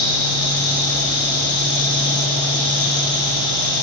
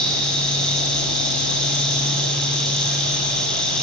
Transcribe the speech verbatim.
(no speech)